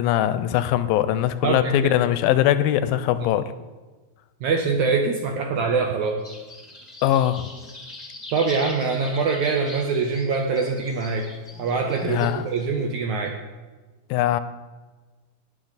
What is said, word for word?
انا نسخن بال، الناس كلها اوكي. بتجري انا مش قادر اجري، اسخن بال. ماشي، انت ايه جسمك اخد عليها خلاص. اه. طب يا عم انا المره الجايه لما انزل الجيم بقى انت لازم تيجي معايا، هبعت لك الريبورت بتاع يا الجيم وتيجي معايا. يا